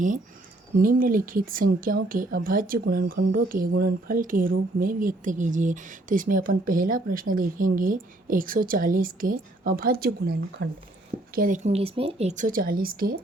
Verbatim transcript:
निम्नलिखित संख्याओं के अभाज्य गुणनखंडों के गुणनफल के रूप में व्यक्त कीजिए। तो इसमें अपन पहला प्रश्न देखेंगे एक सौ चालीस के अभाज्य गुणनखंड। क्या देखेंगे इसमें एक सौ चालीस के